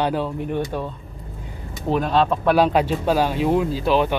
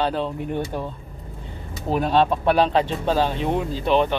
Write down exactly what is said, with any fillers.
ano minuto. Unang apak pa lang, kadyot pa lang, yun, ito, ito,